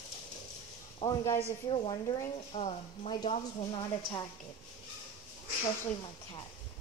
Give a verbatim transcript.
Oh, and guys, if you're wondering, uh, my dogs will not attack it. Especially my cat.